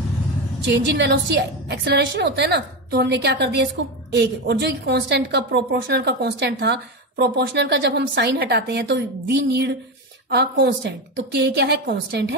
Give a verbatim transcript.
change in velocity acceleration होता है ना, तो हमने क्या कर दिया इसको एक, और जो कांस्टेंट का प्रोपोर्शनल का कांस्टेंट था, प्रोपोर्शनल का जब हम साइन हटाते हैं तो वी नीड अ कांस्टेंट, तो के क्या है कांस्टेंट है,